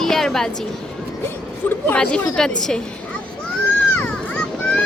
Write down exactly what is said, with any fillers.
আর বাজি বাজি ফুটাচ্ছে।